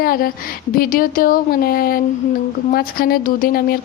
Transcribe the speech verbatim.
আর ভিডিওতেও মানে মাঝখানে দুদিন আমি আর